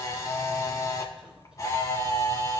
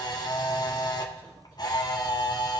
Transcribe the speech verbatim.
(no speech)